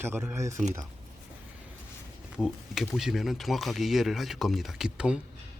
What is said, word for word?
자가를 하였습니다. 부, 이렇게 보시면은 정확하게 이해를 하실 겁니다. 기통,